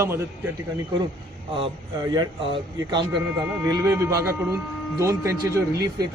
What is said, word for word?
मदत त्या ठिकाणी करून या काम करण्यात आलं। रेल्वे विभागाकडून दोन त्यांचे जो रिलीफ